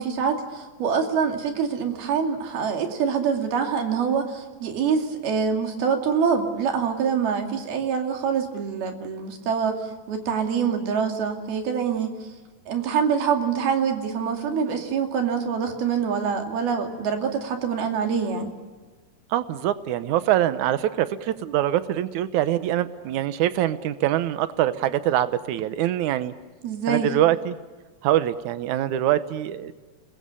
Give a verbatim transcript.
في ساعات، وأصلًا فكرة الامتحان ما حققتش الهدف بتاعها إن هو يقيس آآ مستوى الطلاب، لأ هو كده ما فيش أي علاقة خالص بال بالمستوى والتعليم والدراسة، هي كده يعني امتحان بالحب، امتحان ودّي، فالمفروض ما يبقاش في مقارنات ولا ضغط منه ولا ولا درجات تتحط بناءً عليه يعني. آه بالضبط، يعني هو فعلًا على فكرة فكرة الدرجات اللي أنتِ قُلتِ عليها دي أنا يعني شايفها يمكن كمان من أكتر الحاجات العبثية، لإن يعني أنا إزاي؟ دلوقتي هاقول لِك، يعني أنا دلوقتي